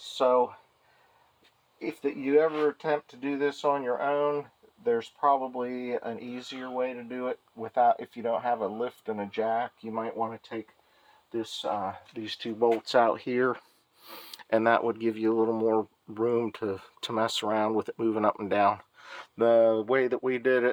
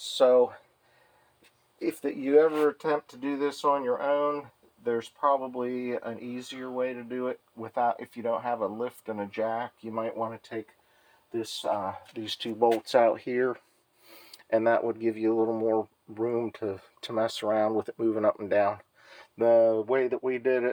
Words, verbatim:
So if that you ever attempt to do this on your own, there's probably an easier way to do it without, if you don't have a lift and a jack. You might want to take this uh, these two bolts out here, and that would give you a little more room to, to mess around with it moving up and down. The way that we did it